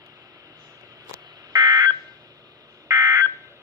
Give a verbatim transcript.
(no speech)